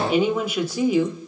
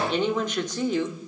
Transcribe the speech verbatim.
anyone should see you.